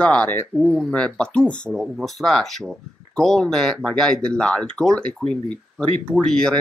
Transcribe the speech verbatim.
portare un batuffolo, uno straccio con magari dell'alcol e quindi ripulire